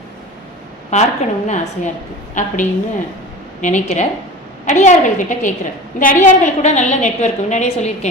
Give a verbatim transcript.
பார்க்கணும்னு ஆசையாக இருக்குது அப்படின்னு நினைக்கிறார். அடியார்கள்கிட்ட கேட்குறார். இந்த அடியார்கள் கூட நல்ல நெட்வொர்க், முன்னாடியே சொல்லியிருக்கேன்,